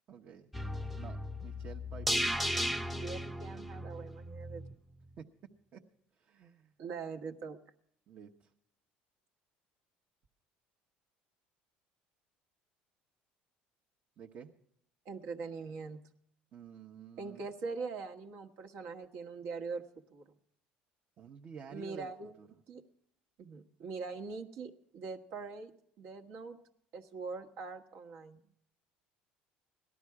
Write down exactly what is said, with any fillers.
Okay. No, Michelle Pfeiffer. Nada, güey, imagínate. Dale, te toca. Listo. ¿De qué? Entretenimiento. Mm. ¿En qué serie de anime un personaje tiene un diario del futuro? Un diario Mirai del futuro. Nikki, uh-huh. Mirai Nikki, Death Parade, Death Note, Sword Art Online.